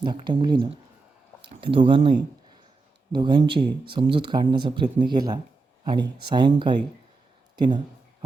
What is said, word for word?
धाकट्या मुलीनं त्या दोघांनाही दोघांची समजूत काढण्याचा प्रयत्न केला आणि सायंकाळी तिनं